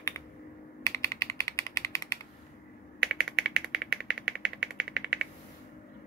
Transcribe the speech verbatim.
(no speech)